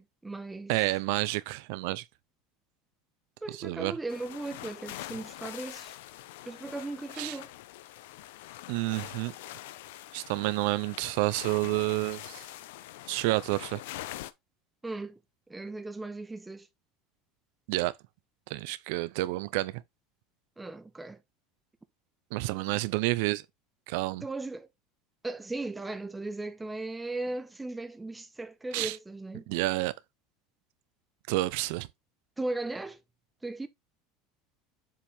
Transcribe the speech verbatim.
mais. É, é mágico, é mágico. Mas por Estás a acaso ver? é uma boa, tu até costumo buscar desses, mas por acaso nunca calhou. Uhum. Isto também não é muito fácil de, de chegar, estás a perceber? Hum, é daqueles mais difíceis. Já, tens que ter boa mecânica. Ah, ok. Mas também não é assim tão difícil. Calma. Estão a jogar. Ah, sim, está bem, não estou a dizer que também é assim bem- bicho de sete cabeças, né? Já, já. Estou a perceber. Estão a ganhar? Estou aqui?